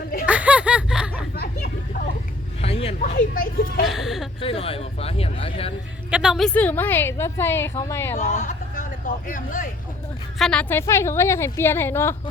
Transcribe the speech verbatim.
ฟ้าเหียนไปที่แท้เคยหน่อยบอกฟ้าเหียนหลายแทนก็ต้องไปซื้อมาให้รถไฟเขาไม่อะหรอขนาดใช้ไฟเขาก็ยังให้เปลี่ยนให้เนาะ